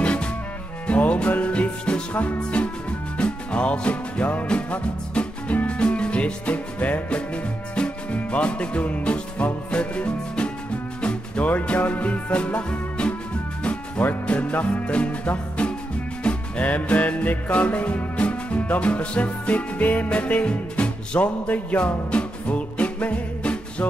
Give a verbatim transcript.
Oh mijn liefste schat, als ik jou niet had, wist ik werkelijk niet wat ik doen moest van verdriet. Door jouw lieve lach wordt de nacht een dag. En ben ik alleen, dan besef ik weer meteen, zonder jou voel ik mij zo